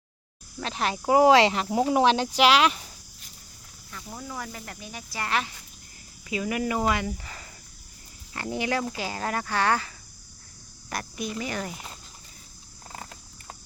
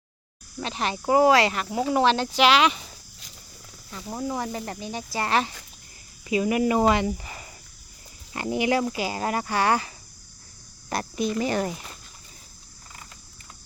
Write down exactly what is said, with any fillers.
มาถ่ายกล้วยหักมุกนวลนะจ๊ะหักมุกนวลเป็นแบบนี้นะจ๊ะผิวนวลนวลอันนี้เริ่มแก่แล้วนะคะตัดดีไม่เอ่ย